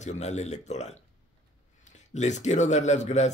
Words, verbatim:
Electoral. Les quiero dar las gracias